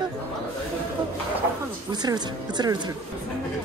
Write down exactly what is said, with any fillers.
映れる映れる映れる映れる。